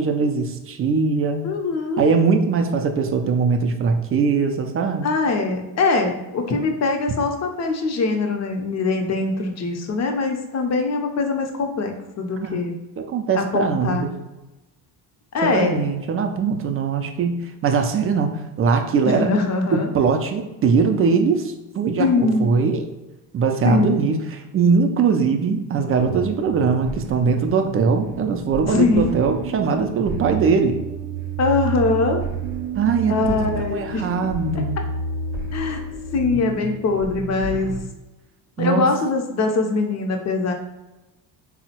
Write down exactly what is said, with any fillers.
já não existia. Uhum. Aí é muito mais fácil a pessoa ter um momento de fraqueza, sabe? Ah, é. É, o que me pega é só os papéis de gênero, né, dentro disso, né? Mas também é uma coisa mais complexa do que O que acontece pra ambos. apontar. É. Sinceramente, eu não aponto, não. Acho que. Mas a série não. Lá aquilo era. O plot inteiro deles foi, de... aco- foi baseado Sim, nisso. E, inclusive, as garotas de programa que estão dentro do hotel, elas foram para dentro do sim. hotel chamadas pelo pai dele. Aham. Ai, é tudo tão Ai. errado. Sim, é bem podre, mas eu gosto Nossa. das- dessas meninas, apesar.